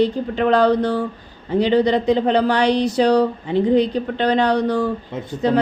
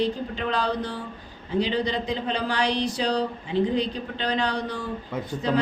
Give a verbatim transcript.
അനുഗ്രഹിക്കപ്പെട്ടവളാവുന്നു. അങ്ങയുടെ ഉദരത്തിലെ ഫലമായി ഈശോ അനുഗ്രഹിക്കപ്പെട്ടവനാവുന്നു.